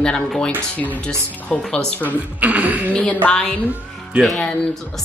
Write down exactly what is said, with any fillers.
that I'm going to just hold close for me and mine. Yeah. And